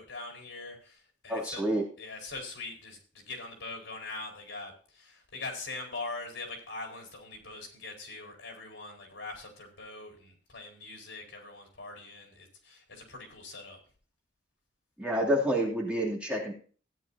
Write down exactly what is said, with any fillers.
down here. And oh, it's sweet. So, yeah, it's so sweet just to get on the boat, going out. They got they got sandbars. They have like islands that only boats can get to, where everyone like wraps up their boat and playing music. Everyone's partying. It's it's a pretty cool setup. Yeah, I definitely would be into checking